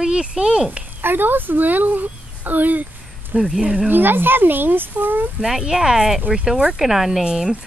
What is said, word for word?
What do you think? Are those little... Uh, Look at them. You guys have names for them? Not yet. We're still working on names.